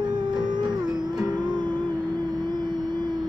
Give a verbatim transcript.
(no speech)